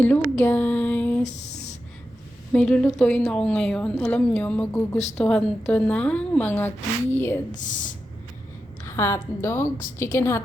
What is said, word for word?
Hello guys! May lulutuin ako ngayon. Alam nyo, magugustuhan to ng mga kids. Hot dogs, chicken hot